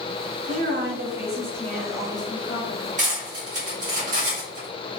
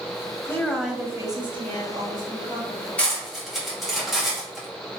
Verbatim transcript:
Clear eye, the faces can almost be comparable.